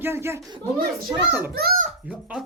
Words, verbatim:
Gel gel. Bunları dışarı atalım. Ya at.